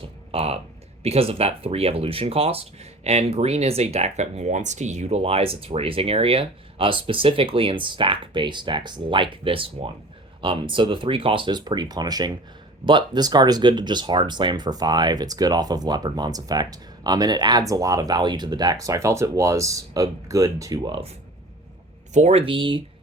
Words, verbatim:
uh, because of that three evolution cost. And green is a deck that wants to utilize its raising area, uh, specifically in stack-based decks like this one. Um, so the three cost is pretty punishing, but this card is good to just hard slam for five. It's good off of Leopardmon's effect, um, and it adds a lot of value to the deck, so I felt it was a good two of. For the